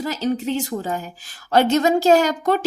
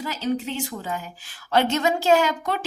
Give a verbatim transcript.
Increase हो रहा है। और गिवन क्या है आपको,